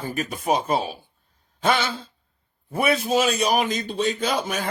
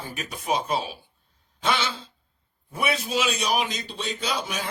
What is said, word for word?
and get the fuck on. Huh? Which one of y'all need to wake up, man?